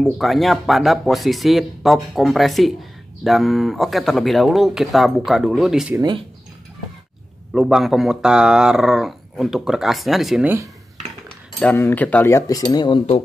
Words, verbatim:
Bukanya pada posisi top kompresi. Dan oke, terlebih dahulu kita buka dulu di sini lubang pemutar untuk rekasnya di sini. Dan kita lihat di sini untuk